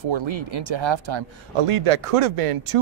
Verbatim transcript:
four lead into halftime, a lead that could have been two